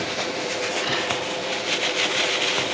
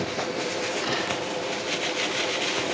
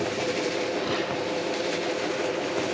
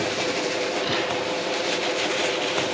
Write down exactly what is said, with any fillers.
(no speech)